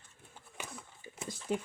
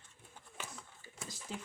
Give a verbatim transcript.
Stiff